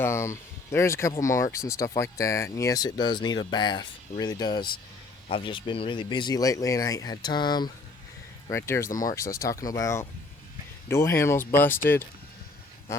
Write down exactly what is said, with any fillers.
Um, there's a couple marks and stuff like that, and yes, it does need a bath. It really does. I've just been really busy lately and I ain't had time. Right there's the marks I was talking about. Door handle's busted.